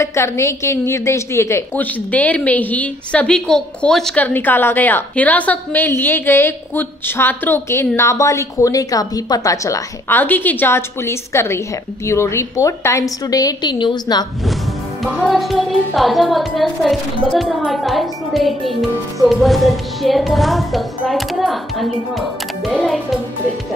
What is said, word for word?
करने के निर्देश दिए गए। कुछ देर में ही सभी को खोज कर निकाला गया। हिरासत में लिए गए कुछ छात्रों के नाबालिग होने का भी पता चला है। आगे की जांच पुलिस कर रही है। Bureau report, times today T news Nagpur. महाराष्ट्रातील ताज्या बातम्यांसाठी बघत रहा टाइम्स टुडे टी न्यूज। सोबतच शेअर करा, सबस्क्राईब करा आणि हां बेल आयकॉन प्रेस करा।